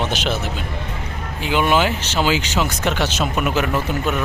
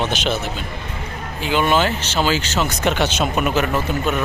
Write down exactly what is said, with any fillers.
আমাদের সাথে থাকবেন। ঈগল নয় সাময়িক সংস্কার কাজ সম্পন্ন করে নতুন করে